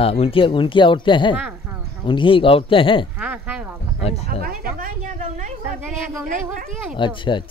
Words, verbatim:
आ, उनके उनकी औरतें हैं? हाँ, हाँ, हाँ। उनकी औरतें हैं? हाँ, हाँ, अच्छा, अच्छा अच्छा